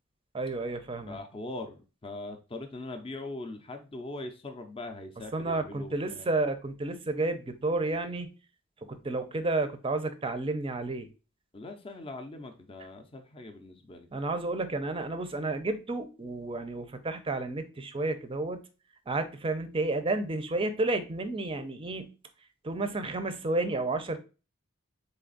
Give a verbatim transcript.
ايوه ايوه فاهمك. فحوار، فاضطريت ان انا ابيعه لحد وهو يتصرف بقى، اصل هيسافر انا يعمله كنت بتاع. لسه كنت لسه جايب جيتار يعني، فكنت لو كده كنت عاوزك تعلمني عليه. لا سهل اعلمك، ده اسهل حاجه بالنسبه لي. انا عاوز اقول لك يعني، انا انا بص انا جبته ويعني وفتحت على النت شويه كده اهوت. قعدت فاهم انت ايه، ادندن شويه طلعت مني يعني ايه، تقول مثلا خمس ثواني او عشر